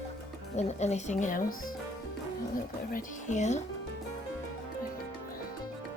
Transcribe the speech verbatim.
than anything else. A little bit of red here.